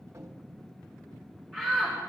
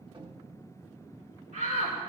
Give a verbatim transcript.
(no speech)